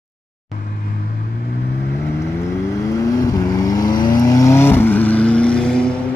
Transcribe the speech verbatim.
(no speech)